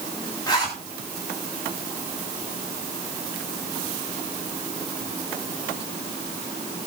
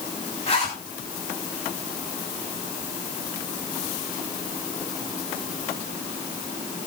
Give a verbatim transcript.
(no speech)